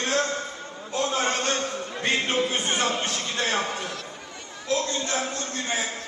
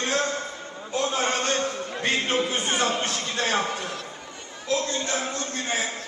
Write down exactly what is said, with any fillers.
on Aralık bin dokuz yüz altmış iki'de yaptı. O günden bugüne